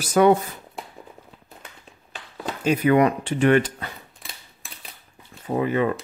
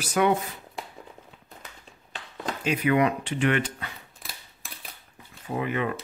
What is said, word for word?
yourself if you want to do it for your